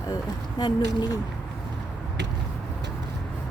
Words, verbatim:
เออนั่นนู่นนี่